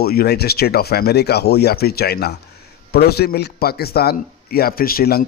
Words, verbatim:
United state of America हो या फिर चाइना, पड़ोसी मुल्क पाकिस्तान या फिर श्रीलंका